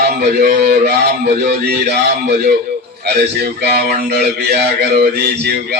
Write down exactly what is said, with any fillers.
राम भजो राम भजो जी राम भजो। अरे शिव का मंडल पिया करो जी शिव का